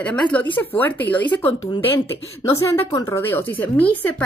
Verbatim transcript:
Además lo dice fuerte y lo dice contundente, no se anda con rodeos, dice mi separación